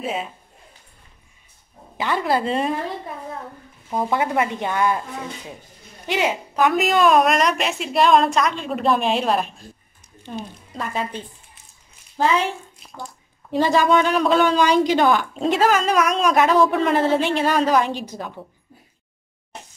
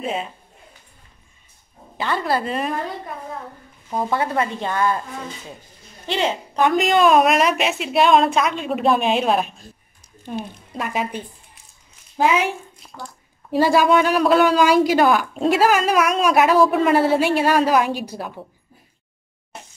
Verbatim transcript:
யாருக்குடா அது? உன் பக்கத்து பாட்டிக்கா? சரி சரி இரு. தம்பியும் அவ்வளோ பேசியிருக்கா, உனக்கு சாக்லேட் கொடுக்காமையா? இரு வரேன். ம் நான் கார்த்தி பாய். என்ன சாப்பாடு நம்ம பக்கத்தில் வந்து வாங்கிக்கிட்டோம். இங்கே தான் வந்து வாங்குவான், கடை ஓப்பன் பண்ணதுலேருந்து இங்கே தான் வந்து வாங்கிட்டு இருக்கான். அப்போ